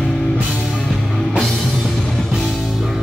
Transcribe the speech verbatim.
(no speech)